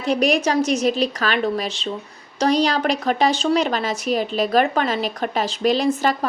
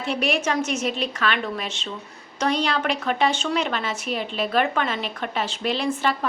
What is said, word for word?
સાથે બે ચમચી જેટલી ખાંડ ઉમેરશું. તો અહીંયા આપણે ખટાશ ઉમેરવાના છીએ એટલે ગળપણ અને ખટાશ બેલેન્સ રાખવા